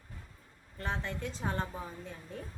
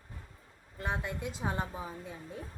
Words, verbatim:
Cloth అయితే చాలా బాగుంది అండి.